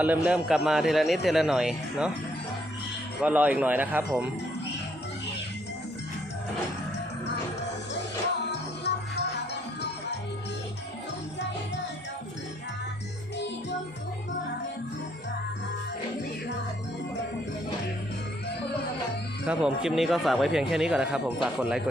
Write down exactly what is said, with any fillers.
เริ่มเริ่มกลับมาทีละนิดทีละหน่อยเนาะก็รออีกหน่อยนะครับผมครับผมคลิปนี้ก็ฝากไว้เพียงแค่นี้ก่อนนะครับผมฝากกดไลค์